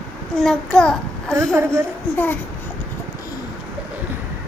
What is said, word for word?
नको.